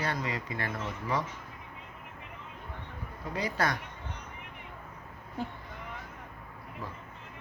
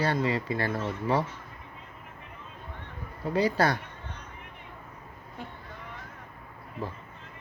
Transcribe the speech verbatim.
Yan mo yung pinanood mo? Pabeta. Ba?